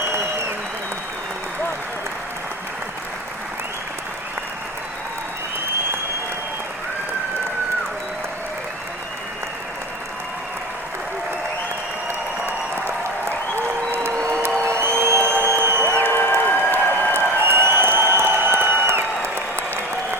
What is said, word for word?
(no speech)